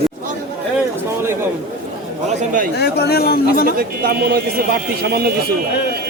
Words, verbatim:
আসসালামু আলাইকুম। ভালো আছেন ভাই? দাম মনে হইতেছে বাড়তি সামান্য কিছু।